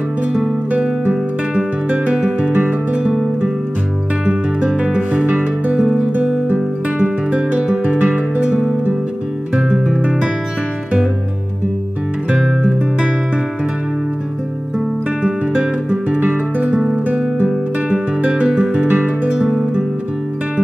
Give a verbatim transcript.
(no speech)